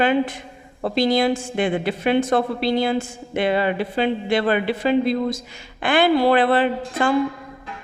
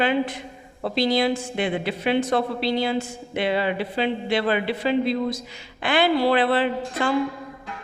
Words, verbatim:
different opinions, there's a difference of opinions, there are different there were different views, and moreover some